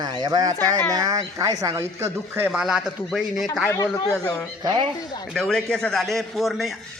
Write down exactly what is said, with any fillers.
या बाय आता आहे ना काय सांगा इतकं दुःख आहे मला आता तू बहीण आहे काय बोललो तुझ्याजवळ काय डवळे केस झाले पोर नाही